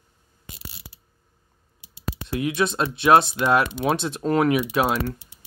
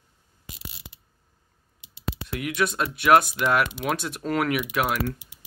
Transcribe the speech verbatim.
So you just adjust that once it's on your gun.